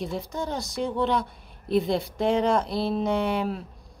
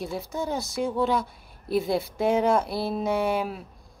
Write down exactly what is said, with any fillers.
Η Δευτέρα σίγουρα, η Δευτέρα είναι